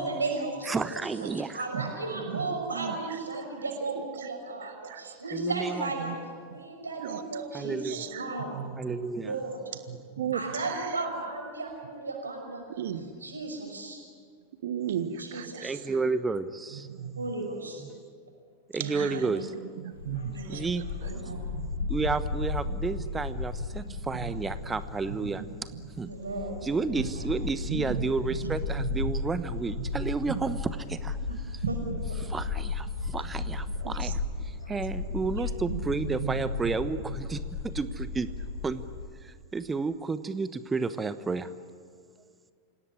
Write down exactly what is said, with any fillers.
Fire. In the name of Jesus. Hallelujah. Hallelujah. Thank you, Holy Ghost. Thank you, Holy Ghost. You see, we have we have this time we have set fire in their camp. Hallelujah. See, when they when they see us, they will respect us. They will run away. Charlie, we are on fire, fire, fire, fire. And we will not stop praying the fire prayer. We will continue to pray. On, listen, we will continue to pray the fire prayer.